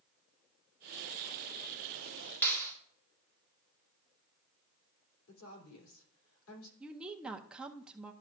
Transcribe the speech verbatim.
It's obvious. I'm s- You need not come tomorrow.